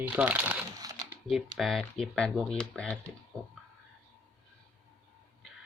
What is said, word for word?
นี่ก็ยี่สิบแปดยี่สิบแปดบวกยี่สิบแปดสิบหก